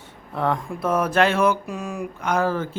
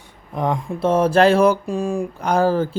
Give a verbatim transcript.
তো যাই হোক, আর কি